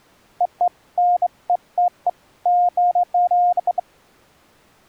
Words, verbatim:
(no speech)